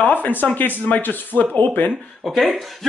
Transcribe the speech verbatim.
off. In some cases, it might just flip open, okay?